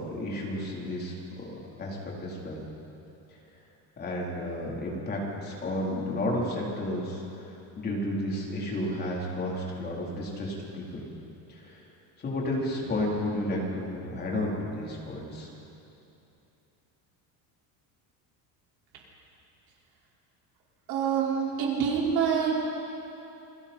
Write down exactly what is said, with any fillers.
issues in this uh, aspect as well, and uh, impacts on a lot of sectors due to this issue has caused a lot of distress to people. So, what else point would you like to add on to these points? Um, indeed, my